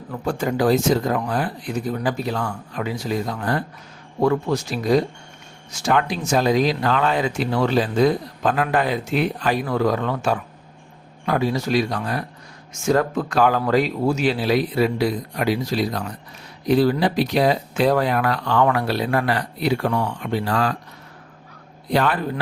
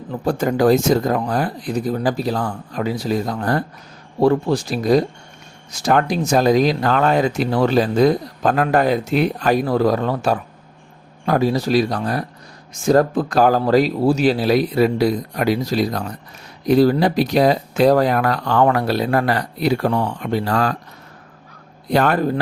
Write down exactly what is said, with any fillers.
முப்பத்தி ரெண்டு வயசு இருக்கிறவங்க இதுக்கு விண்ணப்பிக்கலாம் அப்படின்னு சொல்லியிருக்காங்க. ஒரு போஸ்டிங்கு ஸ்டார்டிங் சேலரி நாலாயிரத்தி நூறுலேருந்து பன்னெண்டாயிரத்தி ஐநூறு வரலும் தரோம் அப்படின்னு சொல்லியிருக்காங்க. சிறப்பு காலமுறை ஊதிய நிலை ரெண்டு அப்படின்னு சொல்லியிருக்காங்க. இது விண்ணப்பிக்க தேவையான ஆவணங்கள் என்னென்ன இருக்கணும் அப்படின்னா, யார் விண்ண